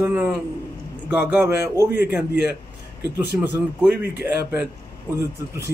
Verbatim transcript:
गागा है वह भी ये कहती है कि तुसी मसलन कोई भी ऐप है